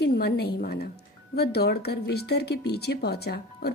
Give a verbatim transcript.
लेकिन मन नहीं माना। वह दौड़कर विषधर के पीछे पहुंचा और